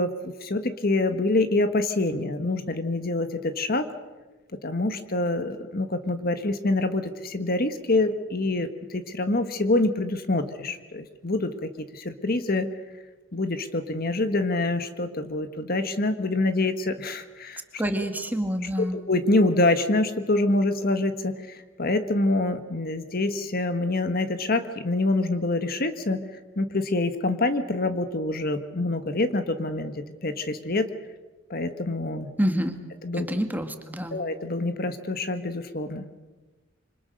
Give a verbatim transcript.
всё-таки были и опасения, нужно ли мне делать этот шаг, потому что, ну, как мы говорили, смена работы- это всегда риски, и ты всё равно всего не предусмотришь. То есть будут какие-то сюрпризы, будет что-то неожиданное, что-то будет удачно, будем надеяться, что Скорее всего, что-то да. будет неудачно, что тоже может сложиться. Поэтому, м, здесь, э, мне на этот шаг, на него нужно было решиться. Ну, плюс я и в компании проработала уже много лет на тот момент, где-то пять шесть лет, поэтому Мгм. это был, Это непросто, да. да, это был непростой шаг, безусловно.